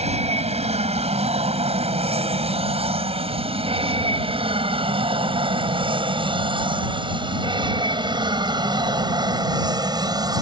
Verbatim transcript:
(no speech)